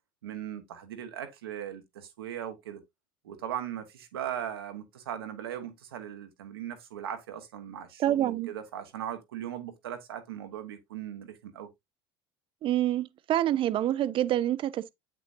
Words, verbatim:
من تحضير الأكل للتسوية وكده، وطبعًا ما فيش بقى متّسع، ده أنا بالاقي متّسع للتمرين نفسه بالعافية أصلًا مع الشغل طبعًا. وكده، فعشان أقعد كل يوم أطبخ 3 ساعات الموضوع بيكون رخم أوي. إمم، فعلًا هيبقى مرهق جدًا إن أنت تس